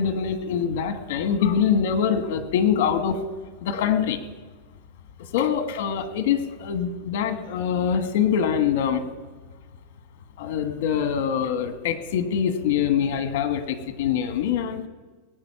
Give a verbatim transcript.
definitely in that time he will never uh, think out of the country. So uh, it is uh, that uh, simple. And um, uh, the tech city is near me. I have a tech city near me, and